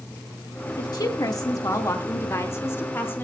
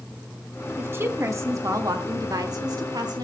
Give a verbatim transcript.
If two persons while walking divide supposed to pass